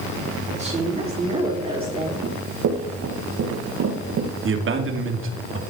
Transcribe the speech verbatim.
She must know of those then. The abandonment of